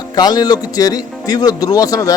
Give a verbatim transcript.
కాలనీలోకి చేరి తీవ్ర దుర్వాసన